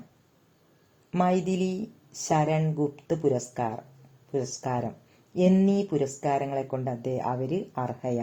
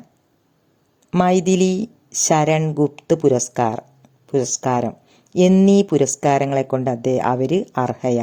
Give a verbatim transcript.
മൈഥിലി ശരൺ ഗുപ്ത് പുരസ്കാർ പുരസ്കാരം എന്നീ പുരസ്കാരങ്ങളെ കൊണ്ട് അദ്ദേഹം അവർ അർഹയാണ്.